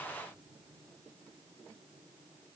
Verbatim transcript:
(no speech)